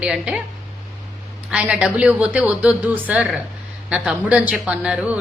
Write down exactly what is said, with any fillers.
అంటే ఆయన డబ్బులు ఇవ్వబోతే వద్దొద్దు సార్ నా తమ్ముడు అని చెప్పి అన్నారు,